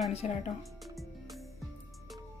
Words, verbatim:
കാണിച്ചു തരാം കേട്ടോ.